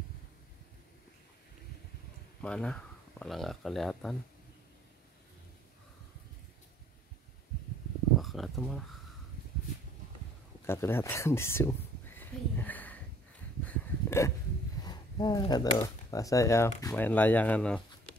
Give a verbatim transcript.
Mana? Malah nggak kelihatan. Nggak kelihatan malah. Nggak kelihatan di zoom. Aduh, rasa ya main layangan loh.